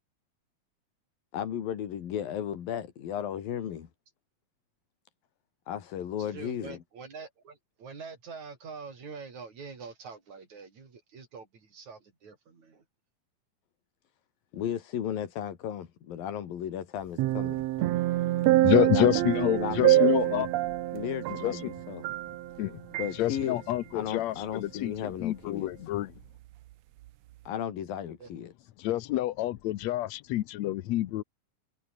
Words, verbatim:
I be ready to get Ava back. Y'all don't hear me. I say, Lord Shoot, when Jesus. when that when, when that time comes, you ain't gonna you ain't gonna talk like that. You it's gonna be something different, man. We'll see when that time comes, but I don't believe that time is coming. Just, Now, just know, now just know, marriage, uh, marriage is gonna just, be so. But just know, kids, I Uncle don't, I Josh don't finna see me teach a having no Hebrew kids. and Greek. I don't desire kids. Just know, Uncle Josh teaching them Hebrew.